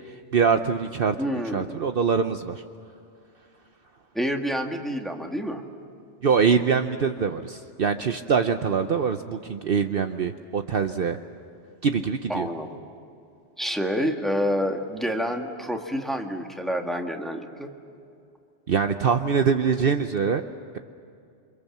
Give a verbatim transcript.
bir artı bir, iki artı bir, üç artı bir odalarımız var. Airbnb değil ama değil mi? Yo, Airbnb'de de varız. Yani çeşitli acentalarda varız. Booking, Airbnb, Hotels.e gibi gibi gidiyor. Anladım. Şey, e, gelen profil hangi ülkelerden genellikle? Yani tahmin edebileceğin üzere